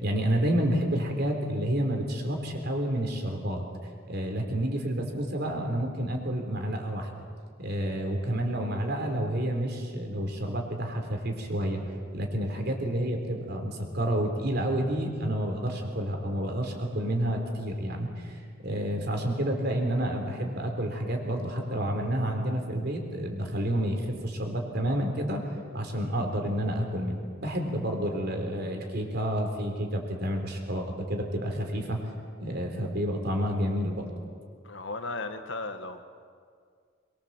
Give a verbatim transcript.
يعني أنا دايمًا باحب الحاجات اللي هي ما بتشربش أوي من الشربات، آآ لكن نيجي في البسبوسة بقى أنا ممكن آكل معلقة واحدة، آآ وكمان لو معلقة لو هي مش لو الشربات بتاعها خفيف شوية، لكن الحاجات اللي هي بتبقى مسكّرة وتقيلة أوي دي أنا ما باقدرش آكلها أو ما باقدرش آكل منها كتير يعني. آآ فعشان كده تلاقي إن أنا باحب آكل الحاجات برضه حتى لو عملناها عندنا في البيت، آه، باخلّيهم يخفّوا الشربات تمامًا كده عشان أقدر إن أنا آكل منها. باحب برضه ال الكيكة، في كيكة بتتعمل بالشوكولاتة كده بتبقى خفيفة، آآ فبيبقى طعمها جميل برضه. هو أنا يعني أنت لو